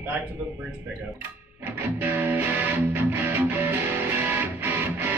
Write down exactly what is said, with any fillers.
Back to the bridge pickup.